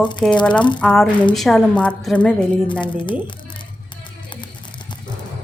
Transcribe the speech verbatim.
కేవలం ఆరు నిమిషాలు మాత్రమే వెలిగిందండి ఇది.